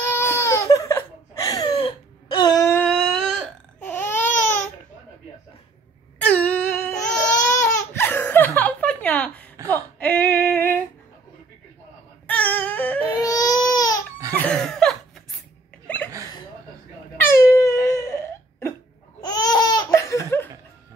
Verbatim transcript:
Apanya? Kok eh?